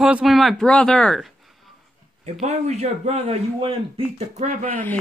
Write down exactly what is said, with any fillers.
supposed to be my brother. If I was your brother, you wouldn't beat the crap out of me.